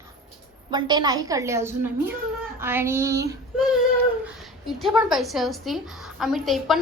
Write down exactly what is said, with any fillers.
पण ते नाही काढले अजून आम्ही. आणि इथे पण पैसे असतील, आम्ही ते पण